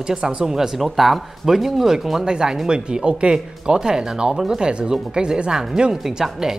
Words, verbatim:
chiếc Samsung Galaxy Note tám. Với những người có ngón tay dài như mình thì ok, có thể là nó vẫn có thể sử dụng một cách dễ dàng, nhưng tình trạng để